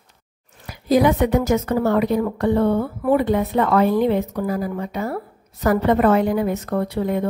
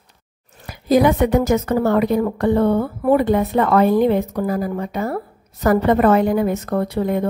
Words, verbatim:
ఇలా సిద్ధం చేసుకున్న మామిడికాయల ముక్కల్లో మూడు గ్లాసుల ఆయిల్ని వేసుకున్నాను అనమాట. సన్ఫ్లవర్ ఆయిల్ అయినా వేసుకోవచ్చు, లేదు